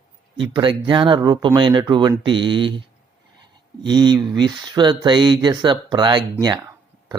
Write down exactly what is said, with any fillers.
ఈ ప్రజ్ఞాన రూపమైనటువంటి ఈ విశ్వ తైజస ప్రాజ్ఞ